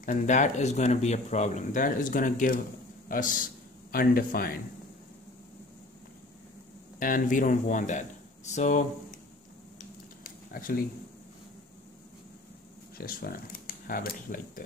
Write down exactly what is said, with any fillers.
then that is going to be a problem. That is going to give us undefined, and we don't want that. So actually just want to have it like this.